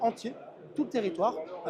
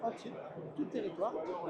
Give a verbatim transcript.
entier, tout le territoire.